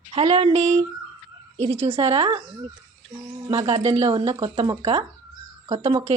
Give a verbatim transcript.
hello అండి, ఇది చూసారా మా గార్డెన్లో ఉన్న కొత్త మొక్క కొత్త మొక్క